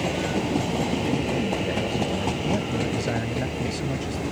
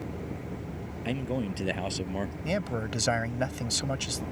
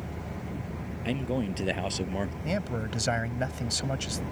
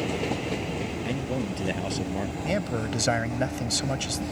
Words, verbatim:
I'm going to the house of more. The Emperor, desiring nothing so much as